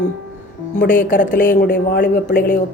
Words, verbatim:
உம்முடைய கரத்திலே எங்களுடைய வாலிப பிள்ளைகளை